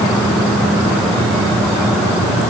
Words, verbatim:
(no speech)